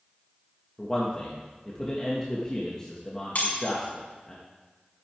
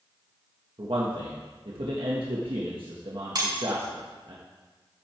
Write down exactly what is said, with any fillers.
For one thing, they put an end to the peonage system on Yggdrasil.